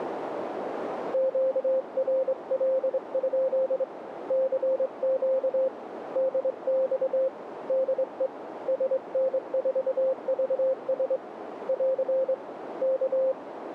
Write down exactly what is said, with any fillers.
(no speech)